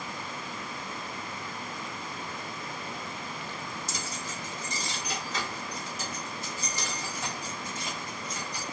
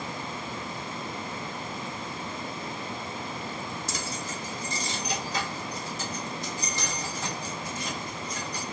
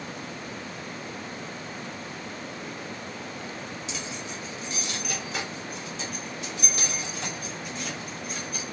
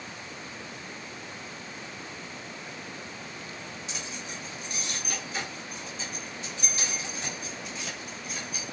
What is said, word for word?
(no speech)